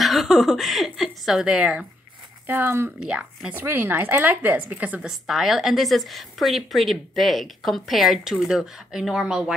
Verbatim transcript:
So there. Um, yeah, it's really nice. I like this because of the style, and this is pretty, pretty big compared to the normal white